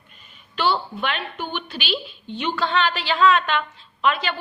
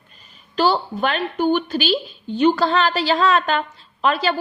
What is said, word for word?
तो one two three you कहाँ आता, यहाँ आता, और क्या